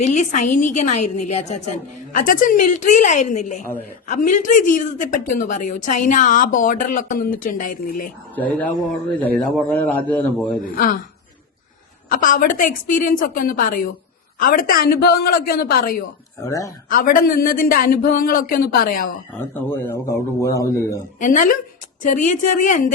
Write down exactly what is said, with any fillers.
വലിയ സൈനികനായിരുന്നില്ലേ അച്ചാച്ചൻ? അച്ചാച്ചൻ മിലിറ്ററിയിലായിരുന്നില്ലേ? മിലിറ്ററി ജീവിതത്തെ പറ്റി ഒന്ന് പറയോ? ചൈന ആ ബോർഡറിലൊക്കെ നിന്നിട്ടുണ്ടായിരുന്നില്ലേ? ചൈന ബോർഡർ ചൈന ബോർഡറിൽ ആദ്യം തന്നെ പോയത്. ആ, അപ്പൊ അവിടുത്തെ എക്സ്പീരിയൻസ് ഒക്കെ ഒന്ന് പറയോ? അവിടുത്തെ അനുഭവങ്ങളൊക്കെ ഒന്ന് പറയോ? അവിടെ നിന്നതിന്റെ അനുഭവങ്ങളൊക്കെ ഒന്ന് പറയാവോ? എന്നാലും ചെറിയ ചെറിയ